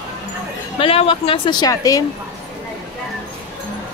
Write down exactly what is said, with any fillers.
Malawak nga sa Shatin.